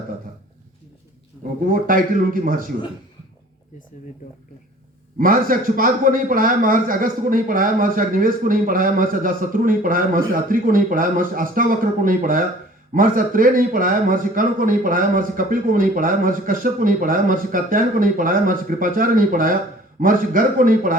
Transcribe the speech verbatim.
था, वो टाइटल उनकी महर्षि होती। महर्षि अक्षुपाद को नहीं पढ़ाया, महर्षि अगस्त को नहीं पढ़ाया, महर्षि अग्निवेश को नहीं पढ़ाया, महर्षि अजातशत्रु नहीं पढ़ाया, महर्षि अत्रि को नहीं पढ़ाया, महर्षि अष्टावक्र को नहीं पढ़ाया, महर्षि अत्रेय नहीं पढ़ाया, महर्षि कर्ण को नहीं पढ़ाया, महर्षि कपिल को नहीं पढ़ाया, महर्षि कश्यप को नहीं पढ़ाया, महर्षि कात्यायन को नहीं पढ़ाया, महर्षि कृपाचार्य नहीं पढ़ाया, महर्षि गर्ग को नहीं पढ़ाया।